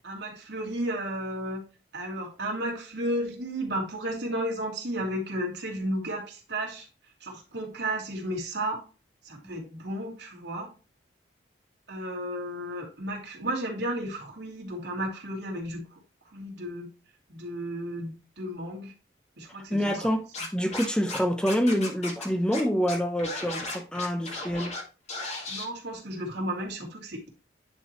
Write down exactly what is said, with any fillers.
Un McFlurry, euh, alors un McFlurry, ben pour rester dans les Antilles avec euh, tu sais, du nougat pistache, genre concasse et je mets ça, ça peut être bon, tu vois. Euh, Mac- Moi j'aime bien les fruits, donc un McFlurry avec du cou- coulis de, de, de mangue. Je crois que c'est Mais comme ça. attends, du coup, tu le feras toi-même, le, le coulis de mangue, ou alors euh, tu en prends un industriel? Non, je pense que je le ferai moi-même, surtout que c'est